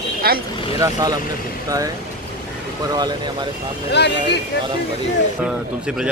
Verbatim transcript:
तेरह साल हमने भुगता है, ऊपर वाले ने हमारे सामने और हम बड़ी तुलसी प्रजा